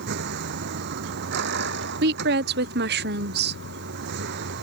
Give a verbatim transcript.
Sweetbreads with mushrooms.